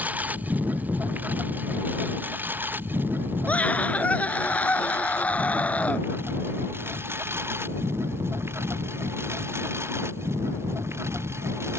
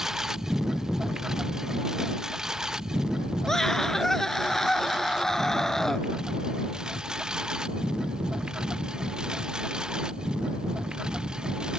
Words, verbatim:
(no speech)